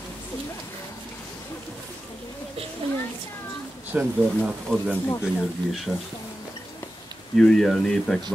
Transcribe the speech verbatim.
Szent Bernát adventi könyörgése. Jöjj el, népek